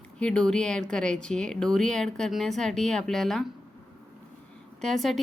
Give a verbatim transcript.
ही दोरी ॲड करायची आहे. दोरी ॲड करण्यासाठी आपल्याला त्यासाठी